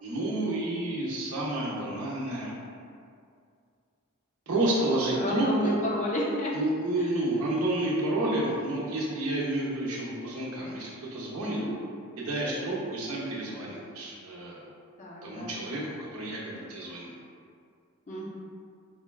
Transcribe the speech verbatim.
Ну и самое банальное просто ложить Рандомные трубку. пароли. Н не ну, рандомные пароли, ну, вот если я имею в виду еще вот по звонкам. Если кто-то звонит, кидаешь трубку и сам перезваниваешь, э, Так, тому да. человеку, который якобы те звонит. Мгм.